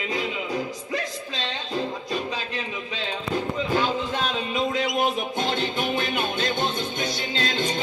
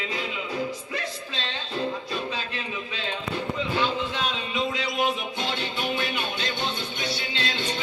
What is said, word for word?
Splish splash, I jumped back in the bed. Well, how was I to know there was a party going on? There was a splishing and a